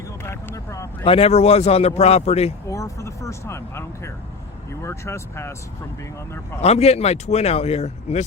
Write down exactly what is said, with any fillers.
You go back on their property. I never was on their or, property. Or for the first time, I don't care. You are trespassed from being on their property. I'm getting my twin out here, and this